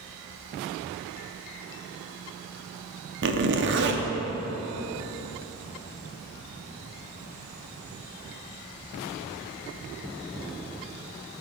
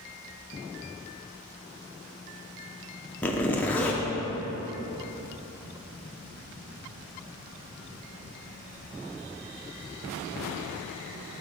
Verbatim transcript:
(no speech)